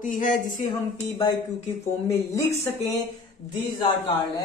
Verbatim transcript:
है जिसे हम पी बाई क्यू की फॉर्म में लिख सकें। These are called